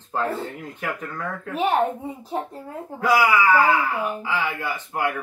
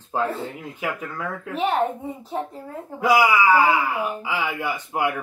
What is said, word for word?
Spider-Man. You mean Captain America? Yeah, I mean Captain America. Ah! I got Spider-Man.